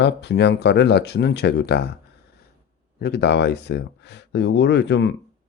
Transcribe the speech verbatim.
분양가를 낮추는 제도다. 이렇게 나와 있어요. 요거를 좀